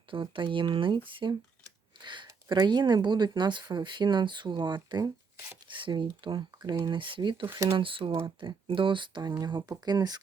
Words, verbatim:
то таємниці. Країни будуть нас фінансувати, світу, країни світу фінансувати до останнього, поки не